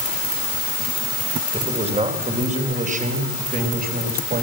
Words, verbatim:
If it was not the losing machine, the Englishman explained.